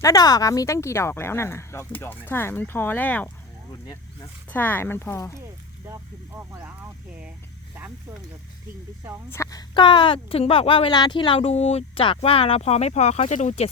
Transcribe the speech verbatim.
แล้วดอกอะมีตั้งกี่ดอกแล้วนั่นน่ะดอกกี่ดอกเนี่ยใช่มันพอแล้วรุ่นเนี้ยนะใช่มันพอดอกถึงออกมาแล้วเอาแค่สามส่วนกับทิ้งไปสองก็ถึงบอกว่าเวลาที่เราดูจากว่าเราพอไม่พอเขาจะดูเจ็ด